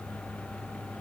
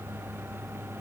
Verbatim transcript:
(no speech)